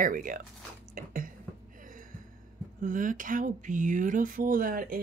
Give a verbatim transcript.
There we go. Look how beautiful that is.